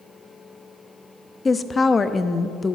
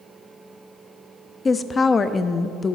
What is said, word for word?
His power in the